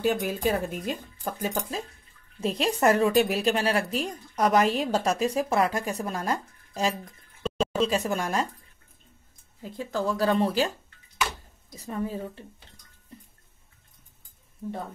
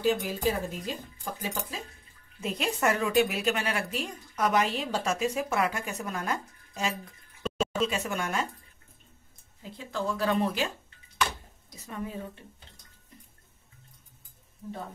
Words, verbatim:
रोटियाँ बेल के रख दीजिए पतले पतले। देखिए सारी रोटियाँ बेल के मैंने रख दी है। अब आइए बताते से पराठा कैसे बनाना है, एग रोल कैसे बनाना है। देखिए तवा गरम हो गया, इसमें हम ये रोटी डाल